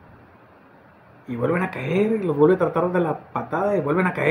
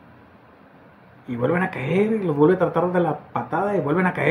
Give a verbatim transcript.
Y vuelven a caer, y los vuelve a tratar de la patada y vuelven a caer.